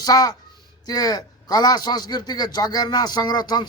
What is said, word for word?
ते कला संस्कृति के जगेर्ना संरक्षण